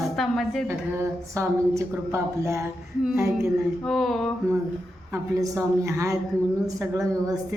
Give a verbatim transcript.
मजेत. स्वामींची कृपा आपल्या आहे की नाही. हो, मग आपले स्वामी आहेत म्हणून सगळं व्यवस्थित